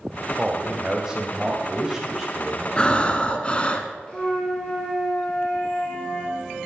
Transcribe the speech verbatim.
Oh, he had some hot oysters for me.